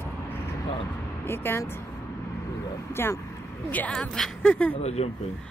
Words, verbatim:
Can't. You can't? Do that. Jump. Jump. I'm not jumping.